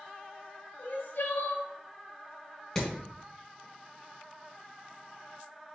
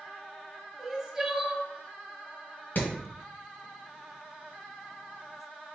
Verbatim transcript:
Please don't.